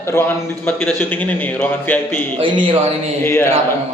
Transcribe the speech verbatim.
ruangan di tempat kita syuting ini nih, ruangan V I P. Oh ini ruangan ini. Iya. Kenapa?